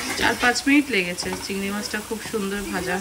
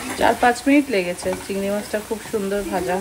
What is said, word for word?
চার পাঁচ মিনিট লেগেছে। চিংড়ি মাছটা খুব সুন্দর ভাজা।